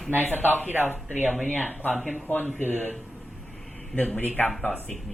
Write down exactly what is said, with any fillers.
ในสต๊อกที่เราเตรียมไว้เนี่ยความเข้มข้นคือหนึ่งมิลลิกรัมต่อสิบ